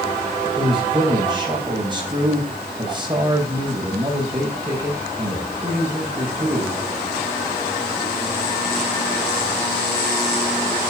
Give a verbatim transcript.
Please pull and shuffle and screw a S A R needle, another bait ticket, and a three-winter tube.